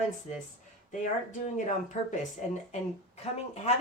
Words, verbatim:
this. They aren't doing it on purpose, and and coming having